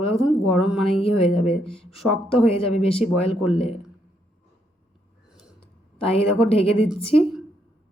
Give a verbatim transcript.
একদম গরম মানে ইয়ে হয়ে যাবে, শক্ত হয়ে যাবে বেশি বয়েল করলে। তাই দেখো ঢেকে দিচ্ছি।